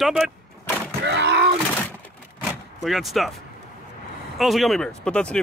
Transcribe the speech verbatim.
Dump it! We got stuff. Also gummy bears, but that's new.